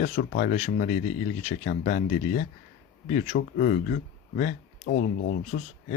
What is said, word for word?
cesur paylaşımlarıyla ilgi çeken Ben Deli'ye birçok övgü ve olumlu olumsuz